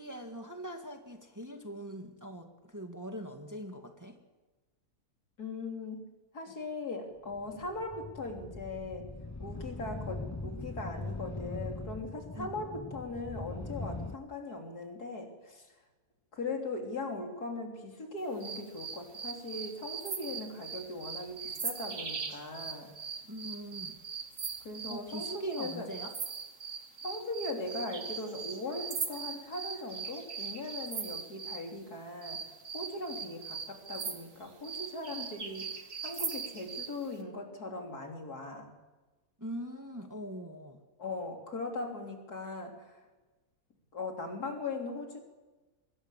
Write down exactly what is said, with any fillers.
에서 한 달 살기 제일 좋은 어, 그 월은 언제인 것 같아? 음, 사실 어, 삼월부터 이제 우기가 거, 우기가 아니거든. 그러면 사실 삼월부터는 언제 와도 상관이 없는데 그래도 이왕 올 거면 비수기에 오는 게 좋을 것 같아. 사실 성수기에는 가격이 워낙에 비싸다 보니까. 음, 어, 그래서 비수기가 성수기는 사- 언제야? 성수기가 내가 알기로는 오월부터 한 팔 월 정도? 왜냐면은 여기 발리가 호주랑 되게 가깝다 보니까 호주 사람들이 한국의 제주도인 것처럼 많이 와. 음, 어, 어, 그러다 보니까 어, 남반구에 있는 호주